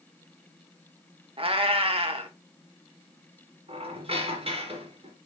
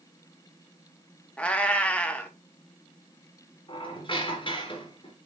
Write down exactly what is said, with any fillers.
(no speech)